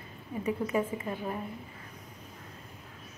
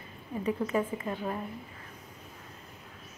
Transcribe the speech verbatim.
देखो कैसे कर रहा है।